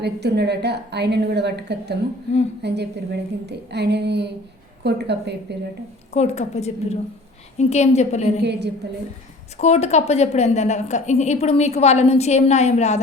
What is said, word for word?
వ్యక్తి ఉన్నాడట, ఆయనను కూడా పట్టుకొస్తాము అని చెప్పారు మేడం. ఇంతే, ఆయనని కోర్టు కప్ప చెప్పారట. కోర్టు కప్ప చెప్పారు, ఇంకేం చెప్పలేరు? ఇంకేం చెప్పలేరు. కోర్టు కప్ప చెప్పడం ఏందన్న ఇప్పుడు మీకు వాళ్ళ నుంచి ఏం న్యాయం రాదా?